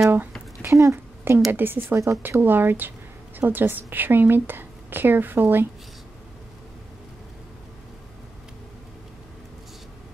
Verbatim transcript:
So I kind of think that this is a little too large, so I'll just trim it carefully.